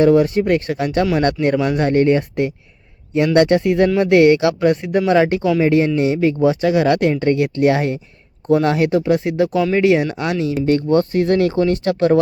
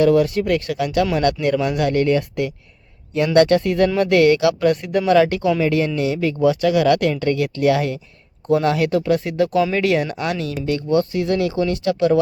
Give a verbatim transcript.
दरवर्षी प्रेक्षकांच्या मनात निर्माण झालेली असते. यंदाच्या सीझनमध्ये एका प्रसिद्ध मराठी कॉमेडियनने बिग बॉसच्या घरात एंट्री घेतली आहे. कोण आहे तो प्रसिद्ध कॉमेडियन आणि बिग बॉस सीझन एकोणीसच्या पर्व